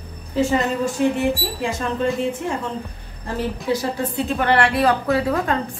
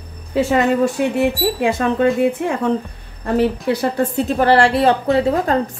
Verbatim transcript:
Pressure আমি বসিয়ে দিয়েছি, গ্যাস অন করে দিয়েছি। এখন আমি প্রেসারটা সিটি পড়ার আগেই অফ করে দেবো, কারণ